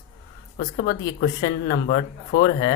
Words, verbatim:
उसके बाद ये क्वेश्चन नंबर फोर है,